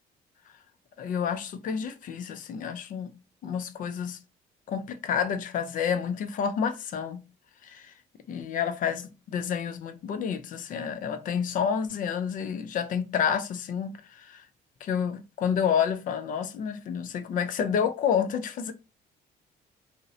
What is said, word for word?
Eu acho super difícil, assim, acho um- umas coisas complicadas de fazer, é muita informação. E ela faz desenhos muito bonitos, assim, é- ela tem só onze anos e já tem traço, assim, que eu, quando eu olho, eu falo, nossa, meu filho, não sei como é que você deu conta de fazer.